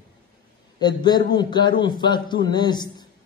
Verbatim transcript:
את verb uncar un fact un est.